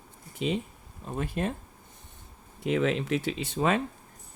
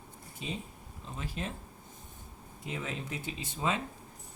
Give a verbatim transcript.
Okay, over here. Okay, where amplitude is one.